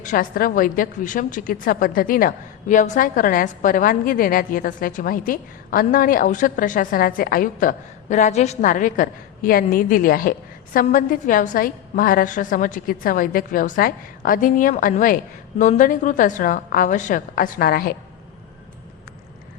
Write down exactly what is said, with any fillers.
शास्त्र वैद्यक विषम चिकित्सा पद्धतीने व्यवसाय करण्यास परवानगी देण्यात येत असल्याची माहिती अन्न आणि औषध प्रशासनाचे आयुक्त राजेश नार्वेकर यांनी दिली आहे। संबंधित व्यावसायिक महाराष्ट्र समचिकित्सा वैद्यक व्यवसाय अधिनियम अन्वये नोंदणीकृत असणे आवश्यक असणार आहे।